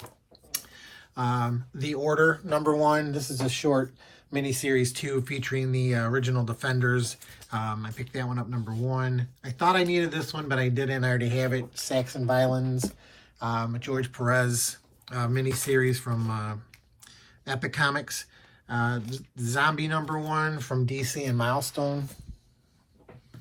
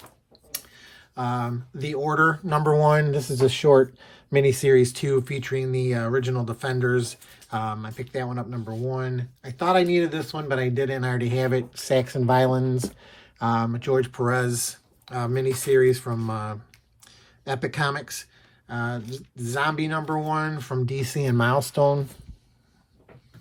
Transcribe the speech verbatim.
Um, the Order, number one. This is a short mini-series two featuring the uh, original Defenders. Um, I picked that one up number one. I thought I needed this one, but I didn't. I already have it. Saxon Violins, um, George Perez uh, mini-series from uh, Epic Comics. Uh, Zombie number one from D C and Milestone.